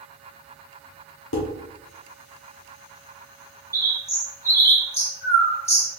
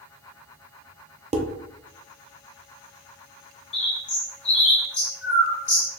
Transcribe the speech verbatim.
(no speech)